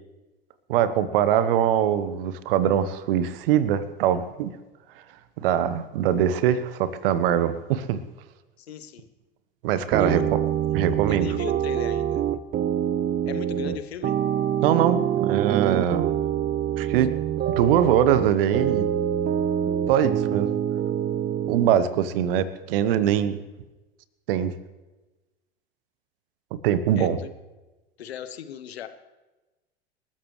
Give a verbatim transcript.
Ué, comparável ao do Esquadrão Suicida, talvez, da, da D C, só que da Marvel. Sim, sim. Mas, cara, reco- Eu nem recomendo. vi o trailer ainda. É muito grande o filme? Não, não. É, acho que duas horas ali, só isso mesmo. O básico, assim, não é pequeno e nem tem um tempo É, tu, bom. tu já é o segundo já.